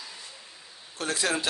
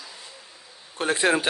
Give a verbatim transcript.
كل كثير